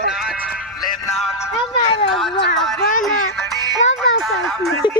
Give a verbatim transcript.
Papa,